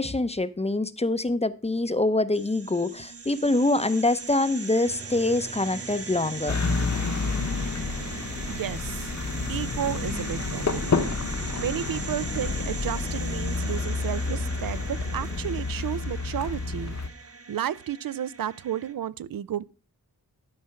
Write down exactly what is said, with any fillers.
Relationship means choosing the peace over the ego. People who understand this stays connected longer. Yes, ego is a big problem. Many people think adjusting means losing self respect, but actually, it shows maturity. Life teaches us that holding on to ego